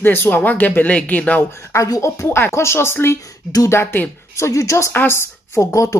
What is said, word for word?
so I want to get belle again now, and you open eye consciously do that thing. So you just ask for God to